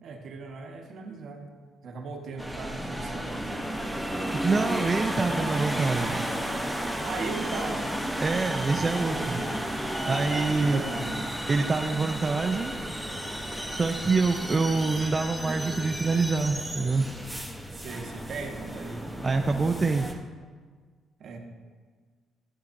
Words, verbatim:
É, querendo ou não, é finalizar. Já acabou o tempo. Não, ele tá acabando, cara. Aí ele tá. É, esse é o outro. Aí ele tava em vantagem, só que eu, eu não dava margem pra ele finalizar, entendeu? Sim, sim. Aí acabou o tempo.